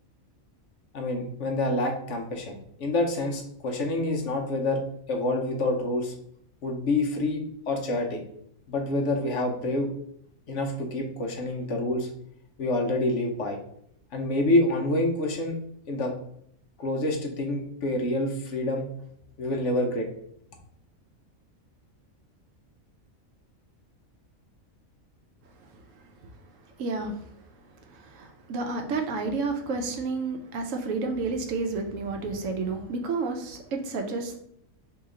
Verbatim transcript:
I mean, when they lack compassion. In that sense, questioning is not whether a world without rules would be free or chaotic, but whether we have brave enough to keep questioning the rules we already live by. And maybe ongoing question in the closest thing to a real freedom we will never get. Yeah, the uh, that idea of questioning as a freedom really stays with me. What you said, you know, because it suggests